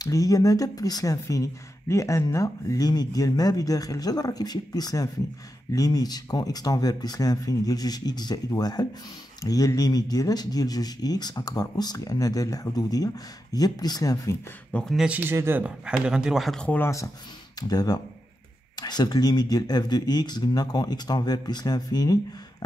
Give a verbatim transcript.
اللي هي ماذا بليس لانفيني، لان الليميت ديال ما بداخل الجذر راه كيمشي بليس لانفيني. ليميت كون اكس تنفير بليس لانفيني ديال جوج اكس زائد واحد هي الليميت ديالاش ديال جوج اكس اكبر اس، لان داله حدوديه هي بليس لانفيني. دونك النتيجه دابا بحال اللي غندير واحد الخلاصه. دابا حسبت الليميت ديال اف دو اكس، قلنا كون اكس تنفير بليس لانفيني